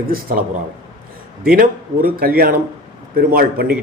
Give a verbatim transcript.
இது ஸ்தல புராணம். தினம் ஒரு கல்யாணம் பெருமாள் பண்ணிக்கிட்டு